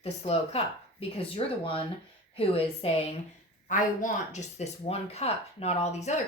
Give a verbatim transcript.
the slow cup, because you're the one who is saying, I want just this one cup, not all these other